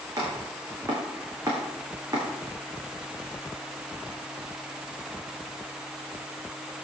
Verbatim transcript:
(no speech)